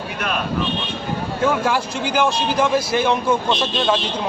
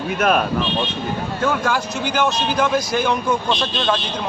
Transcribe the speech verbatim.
সুবিধা না অসুবিধা? দেখুন কাজ সুবিধা অসুবিধা হবে সেই অঙ্ক কষার জন্য রাজনীতির